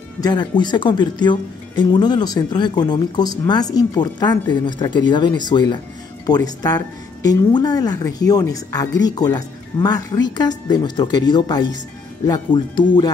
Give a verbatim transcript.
Yaracuy se convirtió en uno de los centros económicos más importantes de nuestra querida Venezuela, por estar en una de las regiones agrícolas más ricas de nuestro querido país. La cultura,